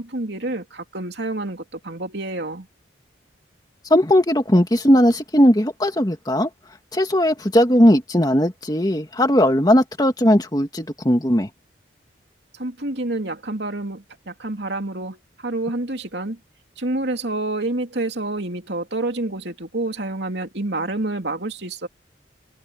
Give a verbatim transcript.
선풍기를 가끔 사용하는 것도 방법이에요. 선풍기로 공기순환을 시키는 게 효과적일까? 채소에 부작용이 있진 않을지, 하루에 얼마나 틀어주면 좋을지도 궁금해. 선풍기는 약한 바람, 약한 바람으로 하루 한두 시간, 식물에서 일 미터에서 이 미터 떨어진 곳에 두고 사용하면 잎 마름을 막을 수 있어